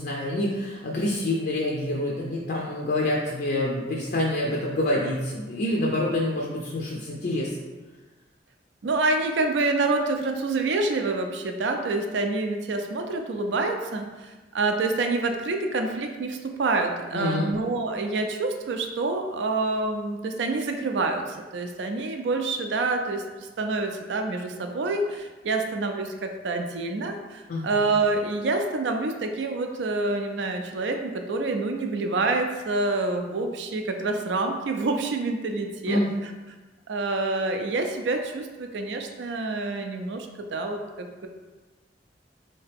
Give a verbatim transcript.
знаю, они агрессивно реагируют, они там говорят тебе: "Перестань об этом говорить". Или, наоборот, они, может быть, слушают с интересом? Ну, они как бы народ французы вежливый вообще, да, то есть они на тебя смотрят, улыбаются, а, то есть они в открытый конфликт не вступают. А, Мгм. но я чувствую, что, ам, то есть они закрываются, то есть они больше, да, то есть становятся, да, между собой, я становлюсь как-то отдельно, Ага. а, и я становлюсь таким вот, э, не знаю, человеком, который, ну, не вливается в общие как раз рамки, в общий менталитет. Мгм. А, и я себя чувствую, конечно, немножко, да, вот как бы